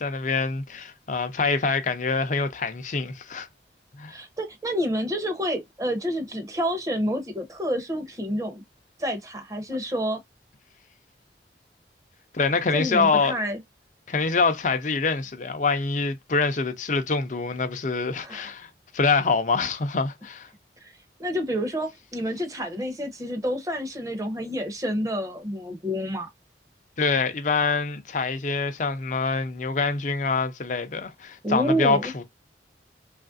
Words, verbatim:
在那边呃拍一拍，感觉很有弹性。对，那你们就是会呃，就是只挑选某几个特殊品种在采，还是说？对，那肯定是要肯定是要采自己认识的呀，万一不认识的吃了中毒，那不是不太好吗？那就比如说你们去采的那些，其实都算是那种很野生的蘑菇嘛？对，一般采一些像什么牛肝菌啊之类的，长得比较普。哦